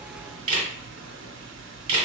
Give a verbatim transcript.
(no speech)